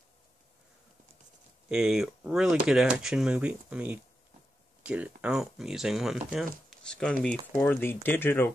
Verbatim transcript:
a really good action movie. Let me get it out. I'm using one hand. It's going to be for the digital